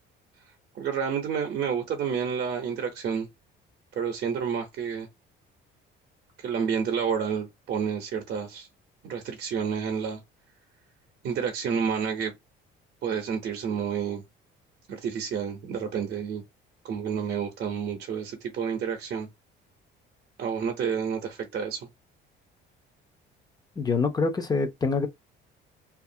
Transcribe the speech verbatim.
Porque realmente me, me gusta también la interacción, pero siento más que, que el ambiente laboral pone ciertas restricciones en la interacción humana que puede sentirse muy artificial de repente y como que no me gusta mucho ese tipo de interacción. ¿A vos no te, no te afecta eso? Yo no creo que se tenga que